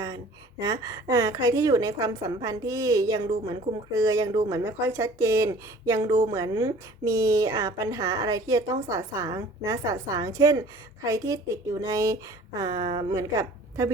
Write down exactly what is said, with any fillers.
นะใครที่อยู่ในความสัมพันธ์ที่ยังดูเหมือนคลุมเครือยังดูเหมือนไม่ค่อยชัดเจนยังดูเหมือนมีปัญหาอะไรที่จะต้องสะสางนะสะสางเช่นใครที่ติดอยู่ในเหมือนกับ